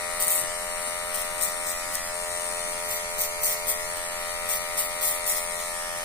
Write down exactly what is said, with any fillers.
(no speech)